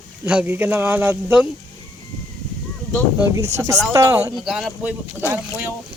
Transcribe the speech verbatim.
Lagi ka nakahanap doon. Doon. Lagi sa pista. Naghanap boy, naghanap boy ako.